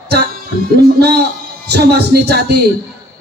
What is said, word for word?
न समाजनि जाति